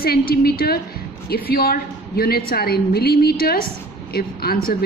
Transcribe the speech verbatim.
centimeter. If your units are in millimeters, if answer